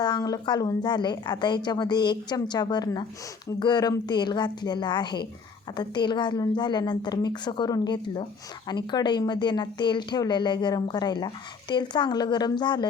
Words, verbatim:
चांगलं कालवून झाले. आता याच्यामध्ये एक चमचाभर ना गरम तेल घातलेलं आहे. आता तेल घालून झाल्यानंतर मिक्स करून घेतलं आणि कढईमध्ये ना तेल ठेवलेलं आहे गरम करायला. तेल चांगलं गरम झालं